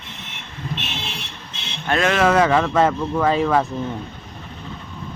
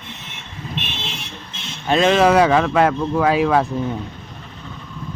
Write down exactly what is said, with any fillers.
Hello હવે ઘર પાસે પૂગવા આવ્યા છે અહીંયા.